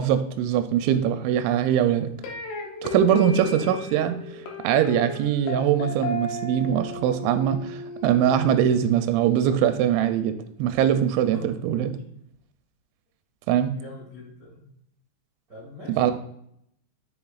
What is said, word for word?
بالظبط بالظبط، مش انت بقى، هي هي اولادك. تختلف برضه من شخص لشخص يعني، عادي يعني. في اهو مثلا ممثلين واشخاص عامه، اما احمد عز مثلا، او بذكر اسامي عادي جدا، مخلف ومش راضي يعترف باولاده، فاهم؟ جامد جدا. طب يبقى ماشي. على